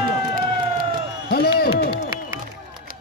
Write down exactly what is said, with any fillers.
hello